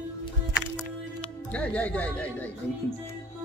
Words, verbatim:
Dai, dai, dai, dai, dai.